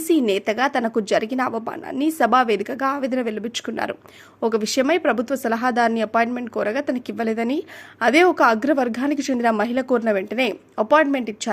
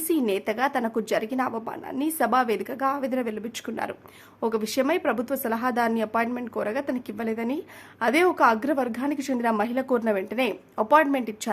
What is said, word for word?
BC నేతగా తనకు జరిగిన అవమానాన్ని సభా వేదికగా ఆవేదన వెలుబుచ్చుకున్నారు. ఒక విషయమై ప్రభుత్వ సలహాదారుని అపాయింట్మెంట్ కోరగా తనకివ్వలేదని, అదే ఒక అగ్రవర్గానికి చెందిన మహిళ కోరిన వెంటనే అపాయింట్మెంట్ ఇచ్చారు.